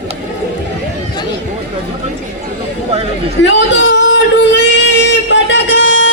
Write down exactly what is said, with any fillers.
Loto